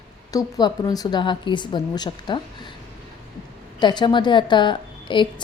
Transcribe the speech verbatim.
तूप वापरून सुद्धा हा किस बनवू शकता. त्याच्यामध्ये आता एक